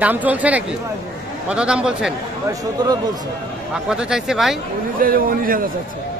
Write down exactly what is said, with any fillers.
দাম চলছে নাকি? কত দাম বলছেন? ভাই সতেরো বলছে। আর কত চাইছে ভাই? উনিশ হাজার চাইছে।